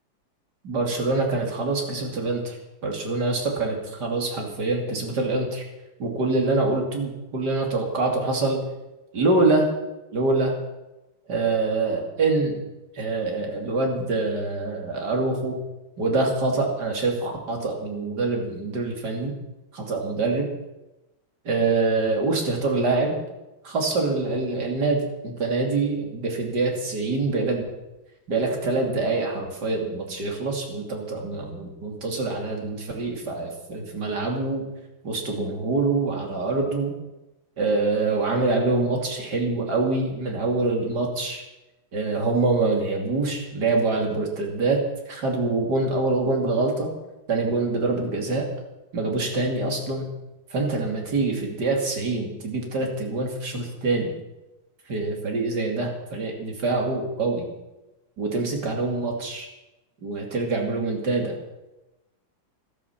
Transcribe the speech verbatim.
برشلونة كانت خلاص كسبت الانتر. برشلونة يا اسطى كانت خلاص حرفيا كسبت الانتر. وكل اللي انا قلته، كل اللي انا توقعته حصل. لولا لولا آه ان آه الواد آه اروخو. وده خطأ، انا شايف خطأ من المدرب، من المدير الفني، خطأ مدرب. آه واستهتار اللاعب خسر ال- ال- النادي. انت نادي في الدقيقة تسعين بقالك بقالك ثلاث دقايق حرفيا الماتش يخلص، وانت مت- منتصر على الفريق في في- في ملعبه، وسط جمهوره وعلى ارضه. آه وعامل عليهم ماتش حلو قوي من اول الماتش. آه هما ما لعبوش، لعبوا على المرتدات، خدوا جون، اول جون بالغلطة، تاني جون بضربة جزاء، ما جابوش تاني اصلا. فانت لما تيجي في الدقيقة تسعين تجيب تلات اجوان في الشوط التاني، في فريق زي ده، فريق دفاعه قوي، وتمسك عليهم ماتش وترجع بريمونتادا.